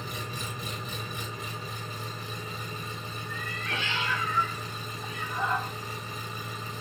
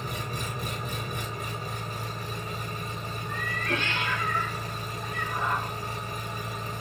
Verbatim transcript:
(no speech)